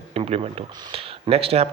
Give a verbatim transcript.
Implement हो। Next है